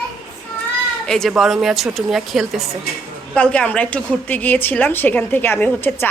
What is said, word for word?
এই যে বড় মিয়া ছোট মিয়া খেলতেছে। কালকে আমরা একটু ঘুরতে গিয়েছিলাম, সেখান থেকে আমি হচ্ছে চা